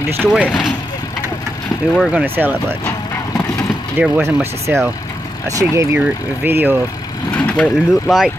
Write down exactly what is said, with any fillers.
Destroy it. We were going to sell it, but there wasn't much to sell. I should give you a video of what it looked like.